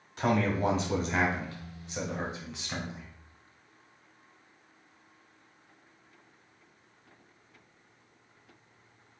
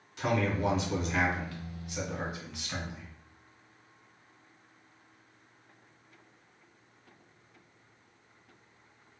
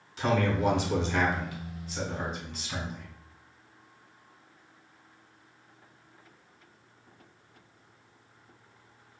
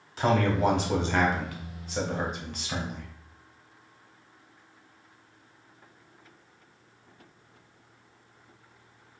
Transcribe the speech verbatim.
"Tell me at once what has happened," said the herdsman sternly.